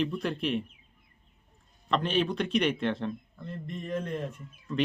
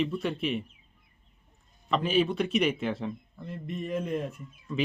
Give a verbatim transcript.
এই বুথের কি? আপনি এই বুথের কি দায়িত্বে আছেন? আমি বিএলএ আছি।